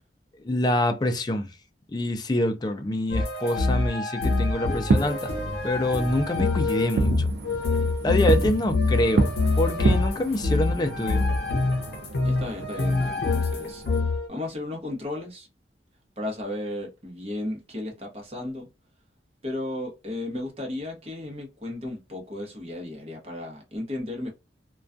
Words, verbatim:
La presión. Y sí, doctor, mi esposa me dice que tengo la presión alta, pero nunca me cuidé mucho. La diabetes no creo, porque nunca me hicieron el estudio. Está bien, está bien. Entonces, vamos a hacer unos controles para saber bien qué le está pasando. Pero eh, me gustaría que me cuente un poco de su vida diaria para entender mejor.